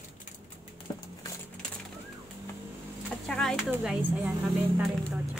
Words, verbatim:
At saka ito guys, ayan, mabenta rin to.